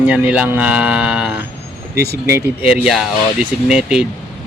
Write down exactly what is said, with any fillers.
nilang uh, designated area o designated